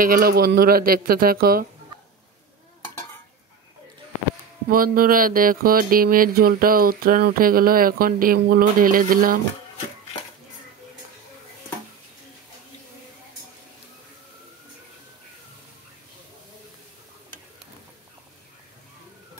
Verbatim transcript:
গেল বন্ধুরা, দেখতে থাকো। বন্ধুরা দেখো ডিমের ঝোলটা উতরান উঠে গেল। এখন ডিমগুলো ঢেলে দিলাম।